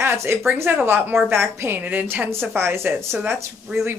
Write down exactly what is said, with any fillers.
adds, it brings out a lot more back pain. It intensifies it. So that's really